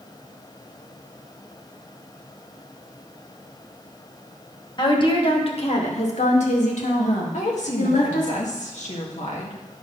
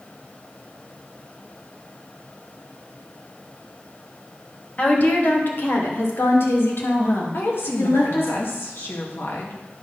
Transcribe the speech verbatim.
Our dear Doctor Cabot has gone to his eternal home. I have seen him, Princess, she replied.